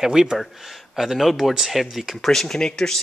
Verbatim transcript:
However, uh, the node boards have the compression connectors.